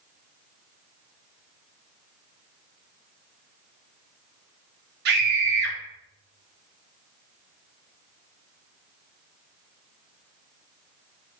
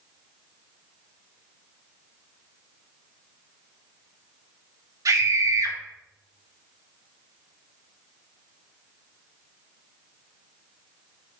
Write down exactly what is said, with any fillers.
(no speech)